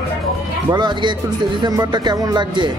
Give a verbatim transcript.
বলো আজকে একত্রিশে ডিসেম্বরটা কেমন লাগছে?